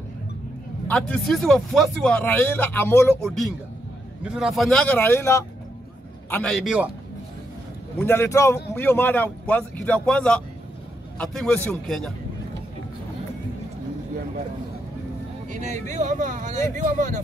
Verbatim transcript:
ati sisi wafuasi wa Raila Amolo Odinga ndio tunafanyaga Raila anaibiwa. Mnyaletoa hiyo mada kwanza, kitu ya kwanza I think wewe sio Mkenya. Inaibiwa ama anaibiwa maana